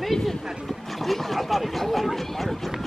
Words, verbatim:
Mason. I thought he got